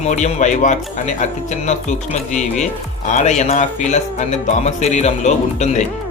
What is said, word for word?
Plasmodium vivax అనే అతి చిన్న సూక్ష్మజీవి ఆడ ఎనాఫిలస్ అనే దోమ శరీరంలో ఉంటుంది.